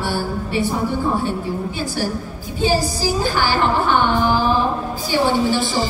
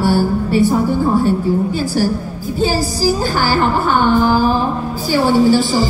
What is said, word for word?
嗯，北朝敦煌很牛，变成一片星海，好不好？谢谢我你们的手。